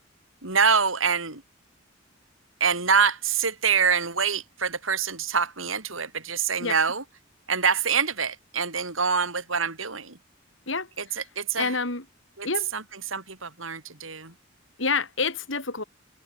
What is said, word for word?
no, and and not sit there and wait for the person to talk me into it, but just say Yeah. no, and that's the end of it, and then go on with what I'm doing. Yeah. It's a it's And, a um, it's yep. something some people have learned to do. Yeah, it's difficult.